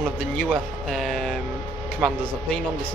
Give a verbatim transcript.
One of the newer um, commanders that have been on this